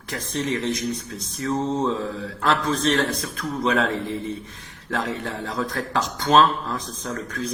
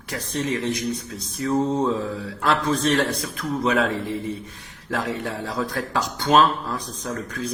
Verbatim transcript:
casser les régimes spéciaux, euh, imposer surtout voilà les, les, les, la, la, la retraite par points, hein, c'est ça le plus